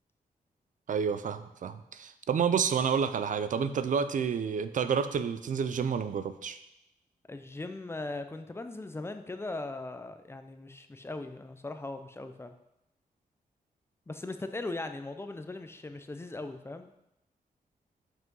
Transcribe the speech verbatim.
ايوه فاهم فاهم. طب ما بص، وانا اقول لك على حاجه. طب انت دلوقتي انت جربت ال- تنزل الجيم ولا مجربتش؟ الجيم آه، كنت بنزل زمان كده، يعني مش مش قوي انا بصراحة، هو مش قوي فعلا. بس مستثقله، يعني الموضوع بالنسبة لي مش مش لذيذ قوي، فاهم؟